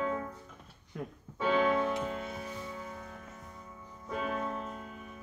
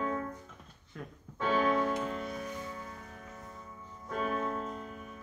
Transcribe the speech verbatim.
(no speech)